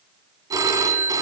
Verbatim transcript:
(no speech)